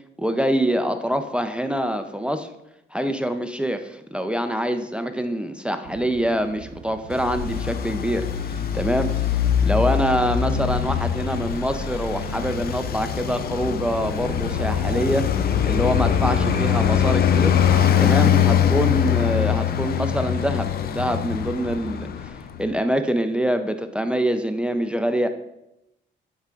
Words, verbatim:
وجاي اترفه هنا في مصر حاجة شرم الشيخ، لو يعني عايز اماكن ساحلية مش متوفرة عندي بشكل كبير. تمام. لو انا مثلا واحد هنا من مصر وحابب ان اطلع كده خروجه برضه ساحليه اللي هو ما ادفعش فيها مصاري كتير، تمام، هتكون هتكون مثلا دهب. دهب من ضمن ال- الاماكن اللي هي بتتميز ان هي مش غاليه